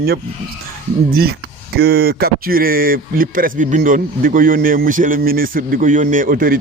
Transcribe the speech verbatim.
ñëpp di capturer li presse bi bindoon di ko yónnee monsieur le ministre di ko yónnee autorité